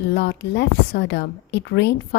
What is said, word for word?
Lot left Sodom. It rained